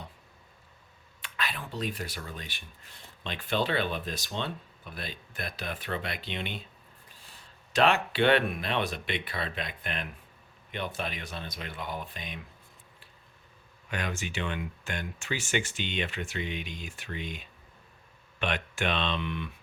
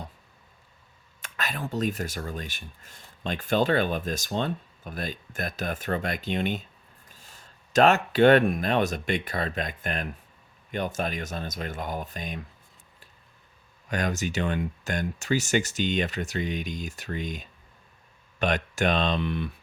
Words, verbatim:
I don't believe there's a relation. Mike Felder, I love this one. Love that, that uh, throwback uni. Doc Gooden, that was a big card back then. We all thought he was on his way to the Hall of Fame. How was he doing then? three sixty after three eighty-three. But um,